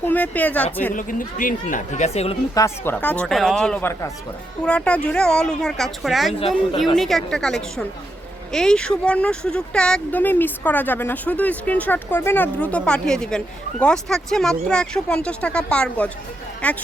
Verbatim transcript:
কমে পেয়ে যাচ্ছেন। এগুলো কিন্তু প্রিন্ট না, ঠিক আছে, এগুলো কিন্তু কাজ করা, পুরোটা অল ওভার কাজ করা, পুরোটা জুড়ে অল ওভার কাজ করা, একদম ইউনিক একটা কালেকশন। এই সুবর্ণ সুযোগটা একদমই মিস করা যাবে না, শুধু স্ক্রিনশট করবেন আর দ্রুত পাঠিয়ে দিবেন। গজ থাকছে মাত্র একশো পঞ্চাশ টাকা পার গজ।